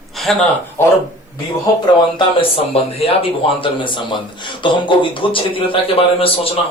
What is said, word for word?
है ना, और विभव प्रवणता में संबंध है या विभवांतर में संबंध, तो हमको विद्युत क्षेत्रता के बारे में सोचना